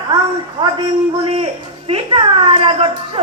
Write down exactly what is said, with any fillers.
ang khading buli pita ragot